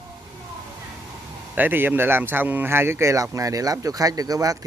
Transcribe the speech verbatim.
Đấy thì em đã làm xong hai cái cây lọc này để lắp cho khách để các bác.